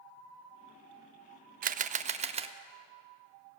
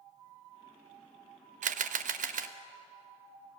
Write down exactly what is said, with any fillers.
(no speech)